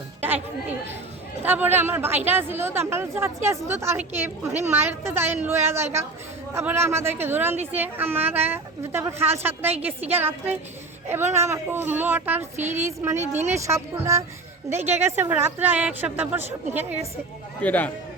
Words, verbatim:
তারপরে আমার বাইরে আসছিল, তারপরে চাচি আসছিল, তাদেরকে মানে মারতে যায় লয়া জায়গা। তারপরে আমাদেরকে জোরান দিছে। আমার তারপর খাল সাতটায় গেছি গা রাত্রে, এবং আমাকে মোটর ফ্রিজ মানে দিনে সবগুলা দেখে গেছে। রাত্রে এক সপ্তাহ পর সব নিয়ে গেছে।